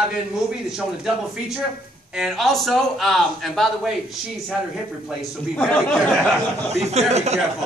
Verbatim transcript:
drive-in movie that's showing a double feature. And also, um, and by the way, she's had her hip replaced, so be very careful. Be very careful.